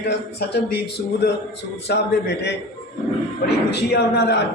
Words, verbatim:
ਸਚਨਦੀਪ ਸੂਦ ਸੂਦ ਸਾਹਿਬ ਦੇ ਬੇਟੇ, ਬੜੀ ਖੁਸ਼ੀ ਆ ਉਹਨਾਂ ਦਾ।